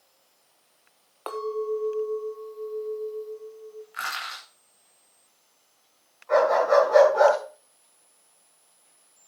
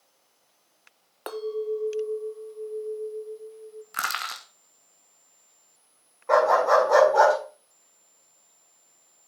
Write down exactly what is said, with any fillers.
(no speech)